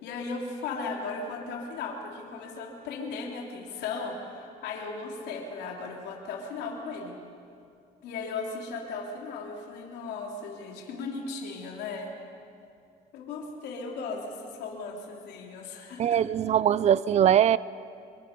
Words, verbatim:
E aí eu falei, agora eu vou até o final, porque começou a prender minha atenção. Aí eu gostei, falei, agora eu vou até o final com ele. E aí eu assisti até o final. Eu falei, nossa, gente, que bonitinho, né? Eu gostei, eu gosto desses romancezinhos. É, esses romances assim, leves.